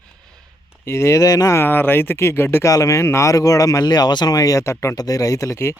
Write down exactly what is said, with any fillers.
ఇది ఏదైనా రైతుకి గడ్డు కాలమే, నారు కూడా మళ్ళీ అవసరం అయ్యేటట్టు ఉంటుంది రైతులకి.